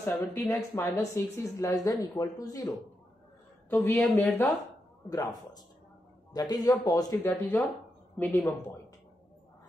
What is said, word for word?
seventeen x minus six is less than equal to zero. So we have made the graph first. That is your positive, that is your minimum point.